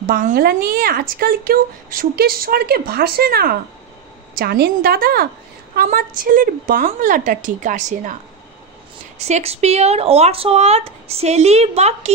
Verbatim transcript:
বাংলা নিয়ে আজকাল কেউ সুখের স্বর্গে ভাসে না। জানেন দাদা, আমার ছেলের বাংলাটা ঠিক আসে না। শেক্সপিয়ার, ওয়ার্ডসওয়ার্থ, শেলি বা